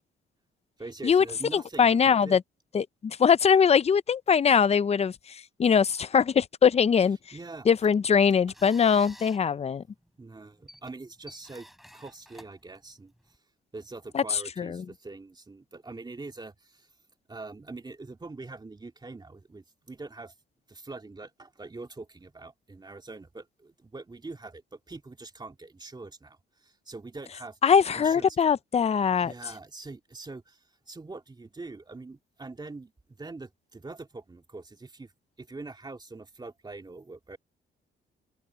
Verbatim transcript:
Very seriously, you would think by now that they, well, that's what I mean. Like, you would think by now they would have, you know, started putting in yeah. different drainage, but no, they haven't. No, I mean, it's just so costly, I guess, and there's other that's priorities true. for things. And but I mean, it is a, um, I mean, it, the problem we have in the U K now with, with we don't have the flooding like like you're talking about in Arizona, but we do have it. But people just can't get insured now, so we don't have. I've heard about that. Yeah. So so. So what do you do? I mean, and then then the, the other problem, of course, is if you if you're in a house on a floodplain or where